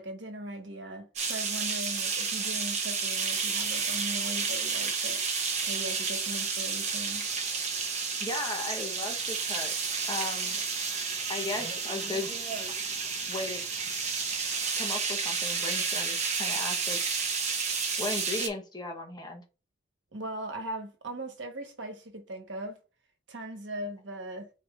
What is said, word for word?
a dinner idea. So I was wondering, like, if you do any cooking, or if you have like a meal you really like that maybe I could get some inspiration. Yeah, I love to cook. Um, I guess a good way to come up with something, brainstorm, is kind of ask like, what ingredients do you have on hand? Well, I have almost every spice you could think of, tons of uh,